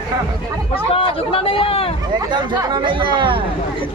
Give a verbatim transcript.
उसका झुकना नहीं है, एकदम झुकना नहीं है।